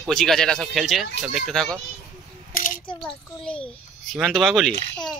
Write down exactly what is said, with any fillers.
কচি কাচারা সব খেলছে, সব দেখতে থাকো। সীমান্ত বাকুলি,